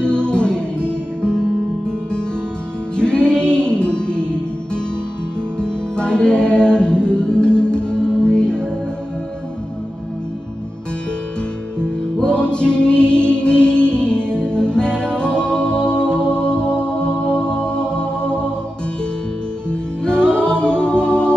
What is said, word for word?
Drinking, find out who we are. Won't you meet me in the meadow?